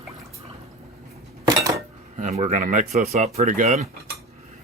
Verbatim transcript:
And we're going to mix this up pretty good.